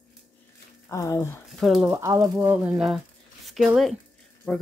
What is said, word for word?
I'll put a little olive oil in the skillet.